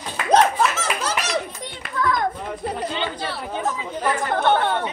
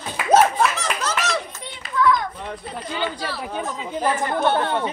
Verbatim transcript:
Tranquilo, muchachos, tranquilo, tranquilo.